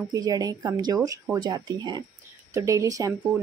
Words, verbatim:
की जड़ें कमज़ोर हो जाती हैं। तो डेली शैम्पू